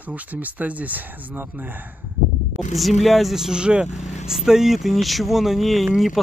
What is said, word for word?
потому что места здесь знатные. Земля здесь уже стоит, и ничего на ней не посадили.